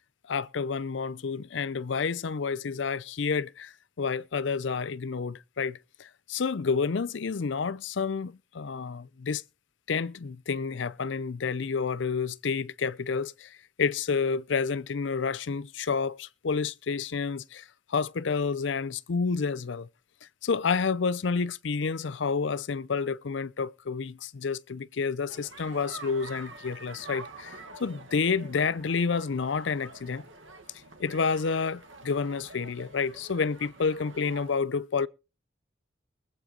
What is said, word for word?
after one monsoon, and why some voices are heard while others are ignored, right? So governance is not some uh, distant thing happen in Delhi or uh, state capitals. It's uh, present in Russian shops, police stations, hospitals, and schools as well. So I have personally experienced how a simple document took weeks just because the system was slow and careless, right? So they that delay was not an accident, it was a governance failure, right? So when people complain about the pol-